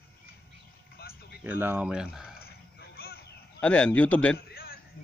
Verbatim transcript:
Kailangan mo yan. Ano yan? YouTube din?